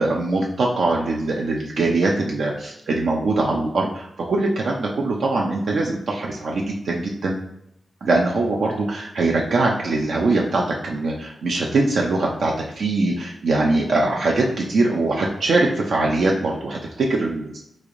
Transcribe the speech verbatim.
آآ ملتقى لل للجاليات ال اللي موجودة على الأرض، فكل الكلام ده كله طبعًا أنت لازم تحرص عليه جدًا، جدًا، لأن هو برضه هيرجّعك للهوية بتاعتك م مش هتنسى اللغة بتاعتك، في يعني آآ حاجات كتير وهتشارك في فعاليات برضه، هتفتكر ال